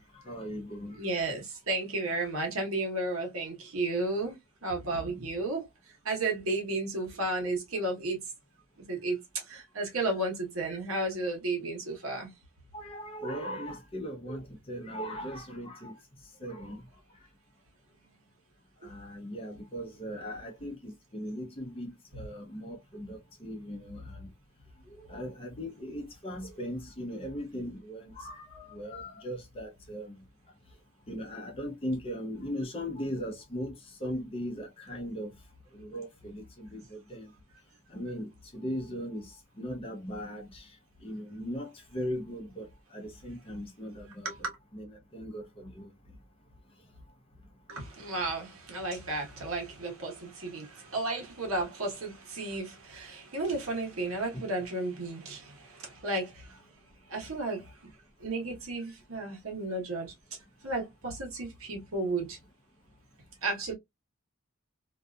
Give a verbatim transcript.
How are you doing? Yes, thank you very much. I'm doing very well, thank you. How about you? How's your day been so far on a scale of eight? Is it eight? On a scale of one to ten, how's your day been so far? Well, on a scale of one to ten, I would just rate it seven. Uh, yeah, because uh, I, I think it's been a little bit uh, more productive, you know, and I, I think it- it's fast spent, you know, everything went well, just that, um, you know, I, I don't think, um, you know, some days are smooth, some days are kind of rough a little bit, but then, I mean, today's zone is not that bad, you know, not very good, but at the same time, it's not that bad. But then I thank God for the whole thing. Wow, I like that. I like the positivity. I like people that are positive. You know the funny thing, I like people that dream big. Like I feel like negative. Uh, let me not judge. I feel like positive people would actually